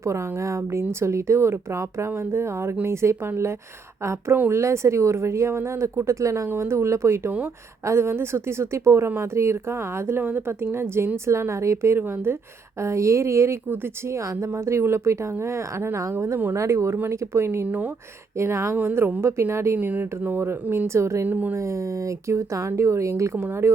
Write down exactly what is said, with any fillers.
போகிறாங்க அப்படின்னு சொல்லிட்டு ஒரு ப்ராப்பராக வந்து ஆர்கனைஸே பண்ணல. அப்புறம் உள்ளே சரி ஒரு வழியாக வந்து அந்த கூட்டத்தில் நாங்கள் வந்து உள்ளே போயிட்டோம். அது வந்து சுற்றி சுற்றி போகிற மாதிரி இருக்கா. அதில் வந்து பார்த்திங்கன்னா ஜென்ஸ்லாம் நிறைய பேர் வந்து ஏறி ஏறி குதிச்சு அந்த மாதிரி உள்ளே போயிட்டாங்க. ஆனால் நாங்கள் வந்து முன்னாடி ஒரு மணிக்கு போய் நின்னோம். நாங்கள் வந்து ரொம்ப பின்னாடி நின்றுட்டு இருந்தோம். ஒரு மீன்ஸ் ஒரு ரெண்டு மூணு க்யூ தாண்டி ஒரு எங்களுக்கு முன்னாடி